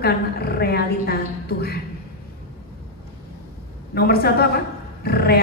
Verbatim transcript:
bukan realita Tuhan. Nomor satu apa? Realita